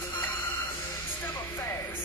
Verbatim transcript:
Step up fast.